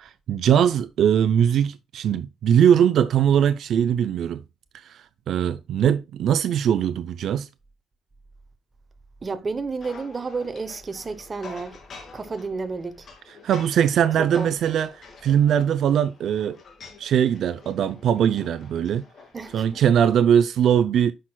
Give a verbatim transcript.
Caz e, müzik şimdi biliyorum da tam olarak şeyini bilmiyorum. E, ne nasıl bir şey oluyordu bu caz? Ya benim dinlediğim daha böyle eski seksenler, kafa dinlemelik. Ha bu seksenlerde Çok daha mesela filmlerde falan e, şeye gider adam pub'a girer böyle. Sonra kenarda böyle slow bir